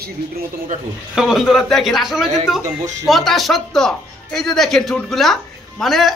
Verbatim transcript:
বিউটির মতো মোটা ঠোঁট বন্ধুরা দেখেন আসলে কিন্তু কথা সত্য এই যে দেখেন ঠোঁটগুলা মানে